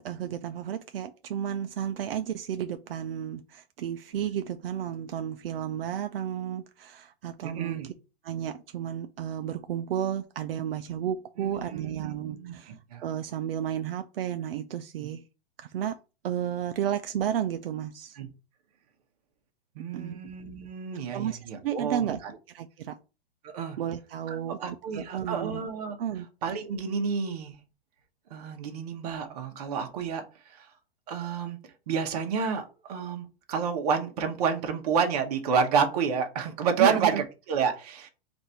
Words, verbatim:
eee, kegiatan favorit kayak cuman santai aja sih di depan T V gitu kan, nonton film bareng, atau Mhm. mungkin hanya cuman, eee, berkumpul, ada yang baca buku, ada yang, Mmm, iya. eee, sambil main H P. Nah itu sih, karena, eee, rileks bareng gitu, Mas. Mmm. Mhm. Mmm, iya Kalau iya Masnya iya. sendiri ada Oh, nggak menarik. kira-kira? Heeh. Boleh tahu Kalau aku tipe ya heeh, heeh, mhm. paling gini nih, eee, gini nih, Mbak, eee, kalau aku ya, mmm, biasanya, mmm, kalau wan perempuan-perempuan ya di keluarga aku ya, kebetulan keluarga kecil ya.